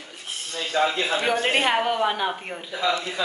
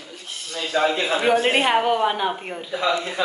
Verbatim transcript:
We already have a one up here.